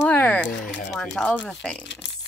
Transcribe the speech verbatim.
Or want all the things.